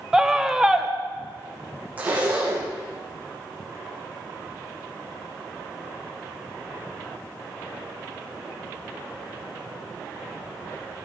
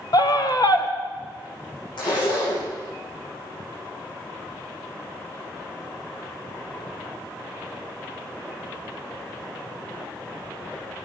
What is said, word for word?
(no speech)